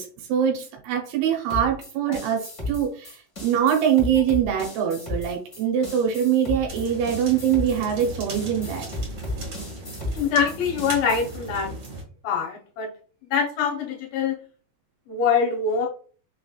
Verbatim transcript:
So it's actually hard for us to not engage in that also. Like in the social media age, I don't think we have a choice in that. Exactly, you are right on that part, but that's how the digital world works